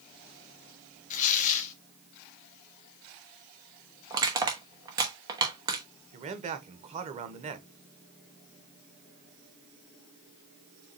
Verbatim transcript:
He ran back and caught her around the neck.